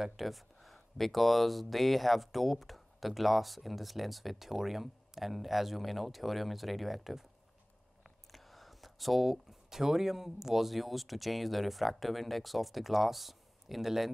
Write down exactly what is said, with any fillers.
effective because they have doped the glass in this lens with thorium, and as you may know, thorium is radioactive. So thorium was used to change the refractive index of the glass in the lens.